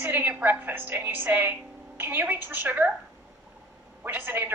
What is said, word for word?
sitting at breakfast and you say, "Can you reach the sugar?" Which is an